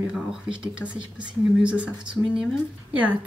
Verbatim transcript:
Mir war auch wichtig, dass ich ein bisschen Gemüsesaft zu mir nehme. Ja,